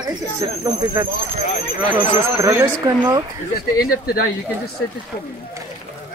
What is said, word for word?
Sit klompie wat ons ons brille skoonmaak. It's at the end of the day, you can just set it for me.